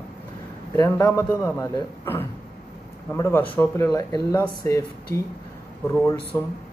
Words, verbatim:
രണ്ടാമത്തെന്ന് പറഞ്ഞാൽ നമ്മുടെ വർക്ക്ഷോപ്പിലുള്ള എല്ലാ സേഫ്റ്റി റൂൾസും